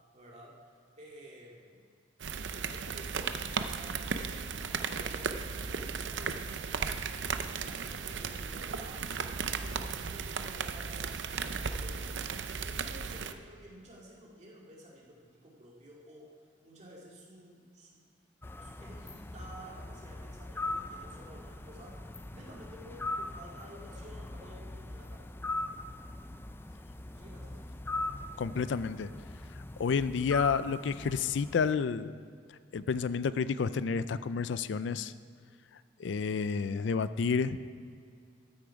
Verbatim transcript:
¿verdad? Eh, que muchas veces no tienen un pensamiento crítico propio o muchas veces su, su, su es limitada la capacidad de pensamiento que tienen sobre algunas cosas, netamente por, por falta de educación o... Completamente. Hoy en día lo que ejercita el, el pensamiento crítico es tener estas conversaciones, eh, debatir